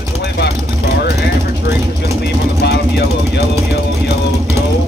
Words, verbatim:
It's only box in the car. Average racer's going to leave on the bottom yellow. Yellow, yellow, yellow, go.